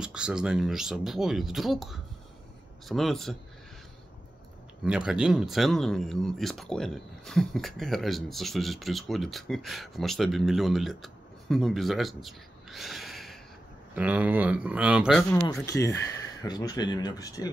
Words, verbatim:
сознания между собой, и вдруг становятся необходимыми, ценными и спокойными. Какая разница, что здесь происходит в масштабе миллиона лет? Ну, без разницы. Вот. Поэтому такие размышления меня посетили.